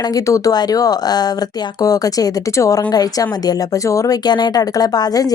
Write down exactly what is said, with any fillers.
വേണമെങ്കിൽ തൂത്തുവാരുവോ വൃത്തിയാക്കുകയോ ഒക്കെ ചെയ്തിട്ട് ചോറും കഴിച്ചാൽ മതിയല്ലോ. അപ്പോൾ ചോറ് വെക്കാനായിട്ട് അടുക്കള പാചകം